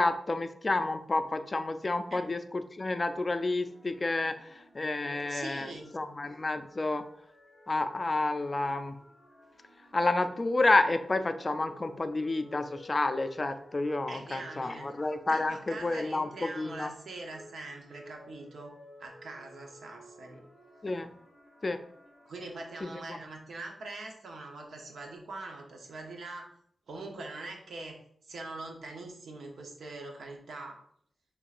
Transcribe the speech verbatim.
Esatto, mischiamo un po', facciamo sia un po' di escursioni naturalistiche, eh, Sì, insomma, in mezzo a- alla, alla natura e poi facciamo anche un po' di vita sociale, certo, io E cazzo, cambia. vorrei fare A anche casa quella un rientriamo la pochino. sera sempre, capito? A casa a Sassari. Sì, sì, Quindi sì, partiamo sì, magari la qua. mattina presto, una volta si va di qua, una volta si va di là. Comunque non è che siano lontanissime queste località.